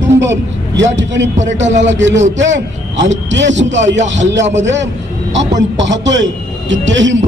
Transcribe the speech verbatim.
या ठिकाणी पर्यटनाला गेले होते आणि ते सुद्धा या हल्ल्यामध्ये आपण पाहतोय की तेही